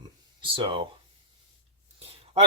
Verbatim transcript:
So